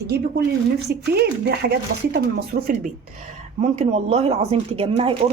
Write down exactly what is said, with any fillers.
تجيبي كل اللي نفسك فيه، دي حاجات بسيطه من مصروف البيت. ممكن والله العظيم تجمعي